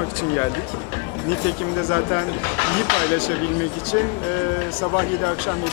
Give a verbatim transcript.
için geldik. Nitekim de zaten iyi paylaşabilmek için e, sabah yedi akşam yedi